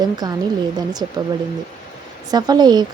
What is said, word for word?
కానీ లేదని చెప్పబడింది. సఫల ఏక